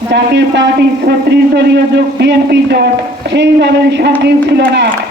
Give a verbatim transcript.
জাতীয় পার্টি ছত্রিশ দলীয় বিএনপি জোট সেই দলের সঙ্গেও ছিল না।